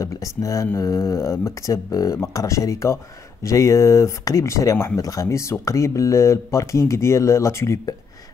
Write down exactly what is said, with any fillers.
الاسنان، مكتب مقر شركه جاي في قريب لشارع محمد الخامس وقريب الباركينغ ديال لا توليب.